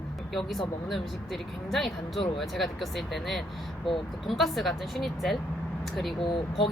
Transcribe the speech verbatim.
여기서 먹는 음식들이 굉장히 단조로워요. 제가 느꼈을 때는 뭐 그 돈가스 같은 슈니첼, 그리고 거기